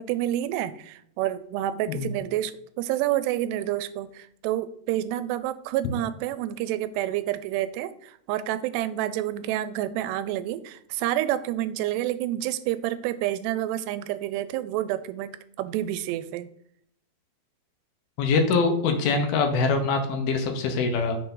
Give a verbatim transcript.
भक्ति में लीन है और वहां पर किसी हम्म, निर्दोष को सजा हो जाएगी, निर्दोष को। तो बैजनाथ बाबा खुद वहां पे उनकी जगह पैरवी करके गए थे। और काफी टाइम बाद जब उनके यहाँ घर पे आग लगी, सारे डॉक्यूमेंट जल गए, लेकिन जिस पेपर पे बैजनाथ बाबा साइन करके गए थे वो डॉक्यूमेंट अभी भी सेफ है। मुझे तो उज्जैन का भैरवनाथ मंदिर सबसे सही लगा।